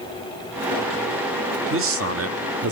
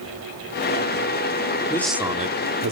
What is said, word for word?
This sonnet has